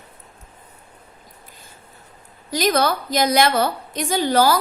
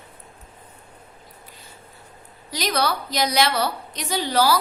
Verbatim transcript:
Liver या lever is a long